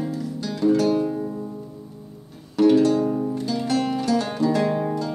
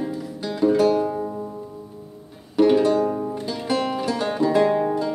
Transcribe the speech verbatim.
(no speech)